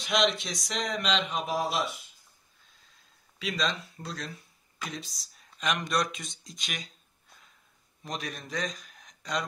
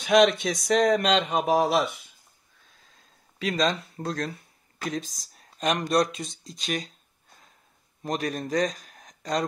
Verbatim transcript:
Herkese merhabalar. BİM'den bugün Philips M dört yüz iki modelinde ergonomik